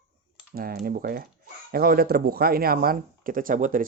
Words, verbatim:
Nah, ini buka ya. Ya kalau udah terbuka, ini aman. Kita cabut dari